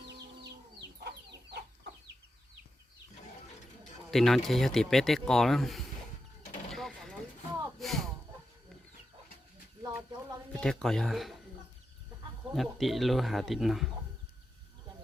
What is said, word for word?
Thì nó chơi thì bé té con đó. Té coi ha. Nhát tị lô hà tị nó.